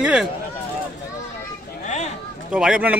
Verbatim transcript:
तो भाई अपना